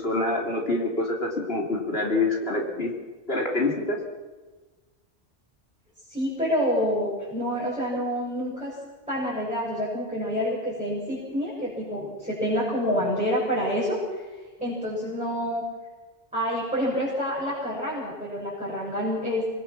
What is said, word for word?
zona no tiene cosas así como culturales características? Sí, pero no, o sea, no, nunca es tan arraigado, o sea, como que no hay algo que sea insignia, que tipo se tenga como bandera para eso. Entonces no hay, por ejemplo, está la carranga, pero la carranga es